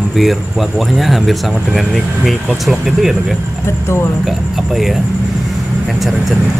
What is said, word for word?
hampir kuah-kuahnya hampir sama dengan mie, mie koclok itu ya dok ya? Betul. Agak apa ya, encer-encer gitu.